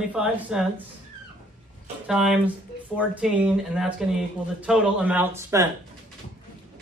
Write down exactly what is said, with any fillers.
twenty-five cents times fourteen, and that's going to equal the total amount spent.